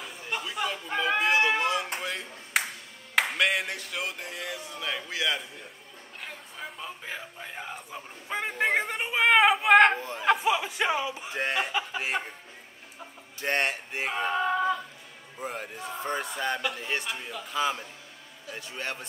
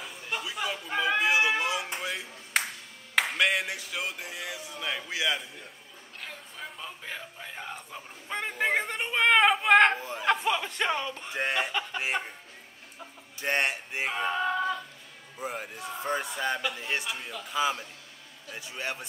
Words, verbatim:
We fuck with Mobile the long way. Man, they showed their asses tonight. We out of here. Mobile, boy, y'all some of the funny boy. Niggas in the world, boy. boy. I fuck with y'all, boy. That nigga. That nigga. Bruh, this is the first time in the history of comedy that you ever